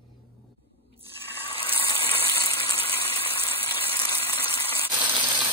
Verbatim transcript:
(no speech)